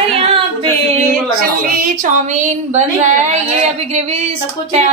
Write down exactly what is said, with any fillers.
यहाँ पे chilli chowmein बन रहा है। ये अभी ग्रेवी